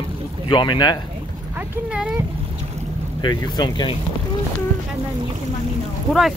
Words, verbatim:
You want me net? I can net it. Here, you film Kenny. Mm-hmm. And then you can let me know. What do I